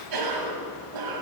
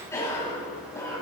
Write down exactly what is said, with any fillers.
(no speech)